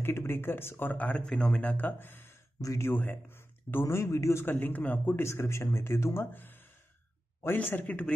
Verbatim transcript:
Circuit breakers और arc phenomena का video है। दोनों ही वीडियोस का लिंक मैं आपको डिस्क्रिप्शन में दे दूंगा। Oil circuit